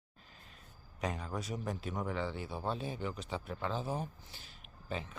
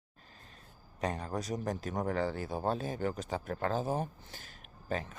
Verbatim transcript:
Venga, cohesión veintinueve ladridos, ¿vale? Veo que estás preparado. Venga.